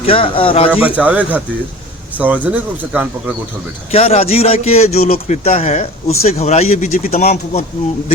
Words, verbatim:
क्या राजीव बचावे खातिर सार्वजनिक रूप से कान पकड़ के उठल बैठा? क्या राजीव राय के जो लोकप्रियता है उससे घबराई है बीजेपी? तमाम